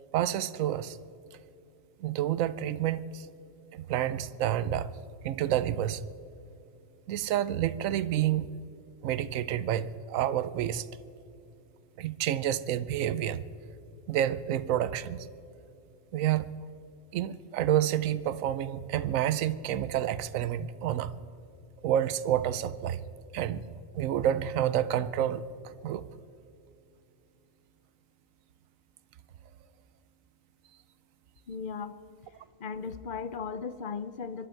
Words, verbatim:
passes through us, though the treatment plants the and uh, into the rivers. These are literally being medicated by our waste. It changes their behavior, their reproductions. We are in adversity performing a massive chemical experiment on a world's water supply, and we wouldn't have the control group. Yeah, and despite all the science and the